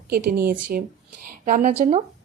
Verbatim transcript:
কেটে নিয়েছি রান্নার জন্য